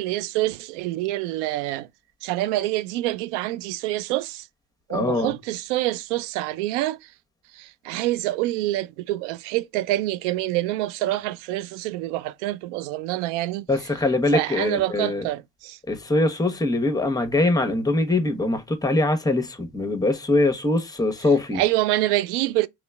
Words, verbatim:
اللي هي الصويا ص- اللي هي الشعريه مقليه دي، بجيب عندي صويا صوص اه. وبحط الصويا صوص عليها. عايزه اقول لك بتبقى في حته تانية كمان، لان هم بصراحه الصويا صوص اللي بيبقوا حاطينها بتبقى صغننه يعني. بس خلي بالك فانا آه، بكتر. الصويا صوص اللي بيبقى مع جاي مع الاندومي دي بيبقى محطوط عليه عسل اسود، ما بيبقاش صويا صوص صافي. ايوه، ما انا بجيب